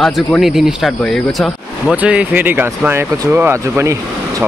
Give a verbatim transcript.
आजको नि दिन स्टार्ट भएको छ। म चाहिँ फेरि घाँसमा आएको छु हो आज पनि छ